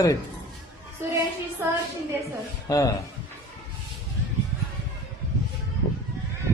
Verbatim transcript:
Suryavanshi sir, Shinde sir. हा